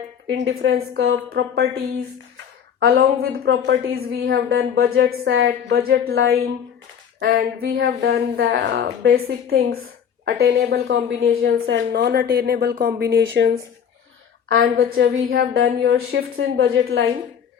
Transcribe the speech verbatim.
indifference curve, properties. Along with properties we have done budget set, budget line, and we have done the uh, basic things, attainable combinations and non-attainable combinations. And which uh, we have done your shifts in budget line.